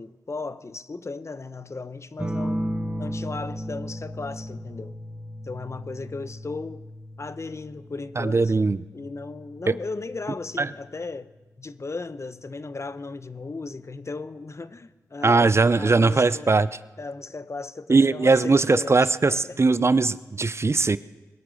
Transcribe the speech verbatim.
pop, escuto ainda, né, naturalmente, mas não, não tinha o hábito da música clássica, entendeu? Então é uma coisa que eu estou aderindo por enquanto. Aderindo. E não, não eu, eu nem gravo, assim, até de bandas, também não gravo nome de música, então... Ah, já, já não faz parte. É, a música clássica também. E, e as músicas clássicas têm os nomes difíceis.